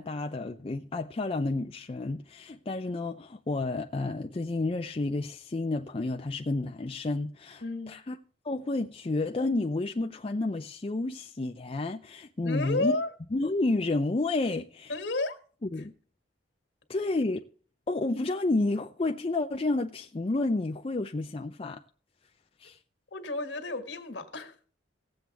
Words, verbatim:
搭的爱漂亮的女生。但是呢，我呃最近认识一个新的朋友，他是个男生，嗯他就会觉得你为什么穿那么休闲？你嗯有女人味。嗯，嗯对，哦，我不知道你会听到这样的评论，你会有什么想法？我只会觉得他有病吧。